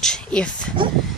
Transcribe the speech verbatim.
if